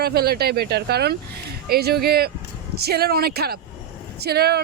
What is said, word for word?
ফেলাটাই better, কারণ এই যুগে ছেলের অনেক খারাপ ছেলের